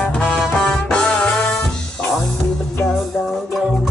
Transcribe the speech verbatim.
(no speech)